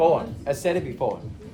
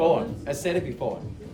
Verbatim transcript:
before. I said it before.